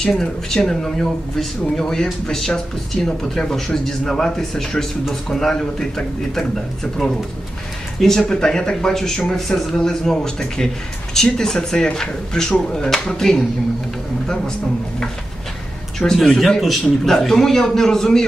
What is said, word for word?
Вченим у нього є весь час постійно потреба щось дізнаватися, щось вдосконалювати і так, і так далі. Це про розвиток. Інше питання, я так бачу, що ми все звели знову ж таки. Вчитися це як, прийшов, про тренінги ми говоримо, так, в основному. Ну, я точно не про да, тому я от не розумію.